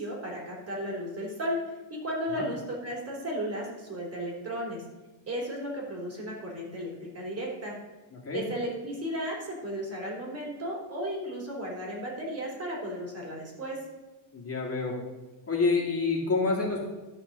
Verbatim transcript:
para captar la luz del sol y cuando la Ajá. luz toca estas células suelta electrones. Eso es lo que produce una corriente eléctrica directa. Ok. Esa electricidad se puede usar al momento o incluso guardar en baterías para poder usarla después. Ya veo. Oye, ¿y cómo hacen los